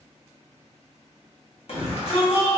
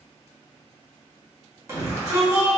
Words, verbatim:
Come on!